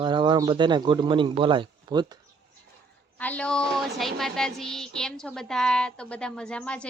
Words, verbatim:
વારંવાર બધાને good morning બોલાય ભૂત. હાલો, જય માતાજી. કેમ છો બધા? તો બધા મજામાં જ